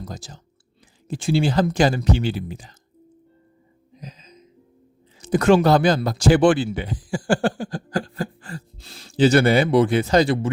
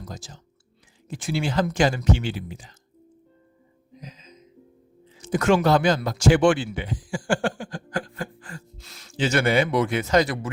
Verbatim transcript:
거죠. 주님이 함께하는 비밀입니다. 예. 근데 그런가 하면 막 재벌인데 예전에 뭐 이렇게 사회적